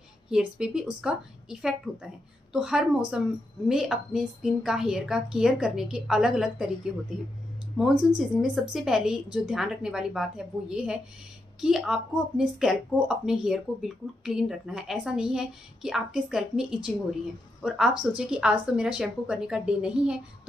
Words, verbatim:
Hairs पे भी उसका इफ़ेक्ट होता है। तो हर मौसम में अपने स्किन का, हेयर का केयर करने के अलग अलग तरीके होते हैं। मॉनसून सीजन में सबसे पहले जो ध्यान रखने वाली बात है वो ये है कि आपको अपने स्कैल्प को, अपने हेयर को बिल्कुल क्लीन रखना है। ऐसा नहीं है कि आपके स्कैल्प में इचिंग हो रही है और आप सोचें कि आज तो मेरा शैम्पू करने का डे नहीं है